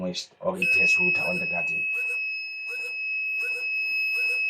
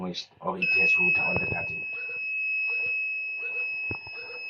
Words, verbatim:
Of the test route under that.